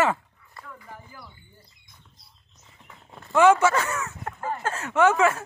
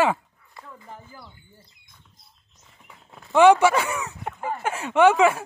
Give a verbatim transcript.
Oh, but oh, but